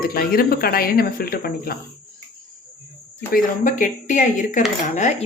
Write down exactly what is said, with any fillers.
எடுத்துக்கலாம். இரும்பு கடாயிலையும் நம்ம ஃபில்டர் பண்ணிக்கலாம். இப்போ இது ரொம்ப கெட்டியாக இருக்கிறதுனால